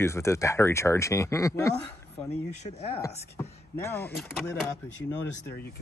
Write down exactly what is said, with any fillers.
issues with this battery charging. Well, funny you should ask. Now it's lit up. As you notice there, you can